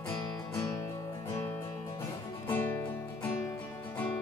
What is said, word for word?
(no speech)